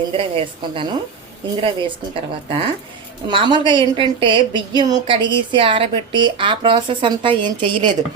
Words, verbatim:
ఇందులో వేసుకుంటాను. ఇందులో వేసుకున్న తర్వాత మామూలుగా ఏంటంటే బియ్యము కడిగేసి ఆరబెట్టి ఆ ప్రాసెస్ అంతా ఏం చేయలేదు.